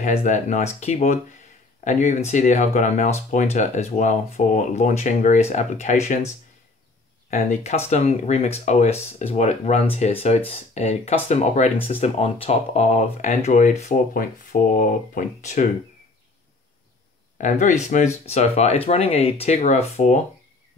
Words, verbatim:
It has that nice keyboard, and you even see there I've got a mouse pointer as well for launching various applications. And the custom Remix O S is what it runs here. So it's a custom operating system on top of Android four point four point two. And very smooth so far. It's running a Tegra four,